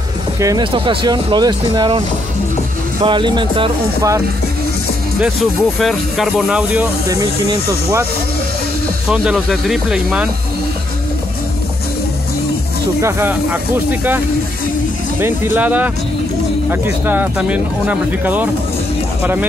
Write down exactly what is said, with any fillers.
que en esta ocasión lo destinaron para alimentar un par de subwoofers Carbon Audio de mil quinientos watts. Son de los de triple imán. Su caja acústica ventilada. Aquí está también un amplificador para